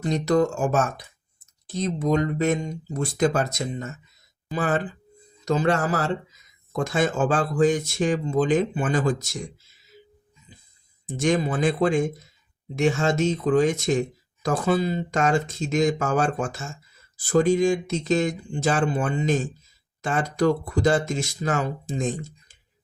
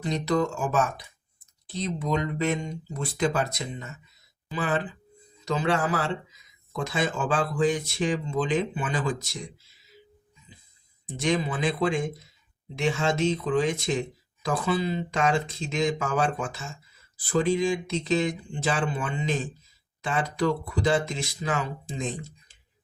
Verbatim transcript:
আপনি তো অবাক, কি বলবেন বুঝতে পারছেন না। আমার তোমরা আমার কথায় অবাক হয়েছে বলে মনে হচ্ছে। যে মনে করে দেহাদি রয়েছে তখন তার খিদে পাওয়ার কথা। শরীরের দিকে যার মন নেই তার তো ক্ষুধা তৃষ্ণাও নেই।